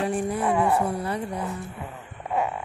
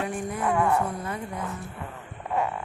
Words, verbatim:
नहीं फोन लग रहा है।